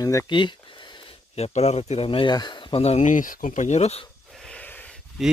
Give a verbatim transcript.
De aquí ya para retirarme, ya mandan mis compañeros.